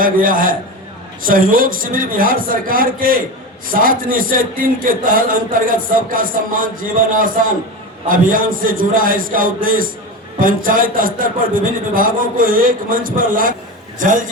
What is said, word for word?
गया है। सहयोग शिविर बिहार सरकार के सात निश्चय तीन के तहत अंतर्गत सबका सम्मान जीवन आसान अभियान से जुड़ा है। इसका उद्देश्य पंचायत स्तर पर विभिन्न विभागों को एक मंच पर ला जल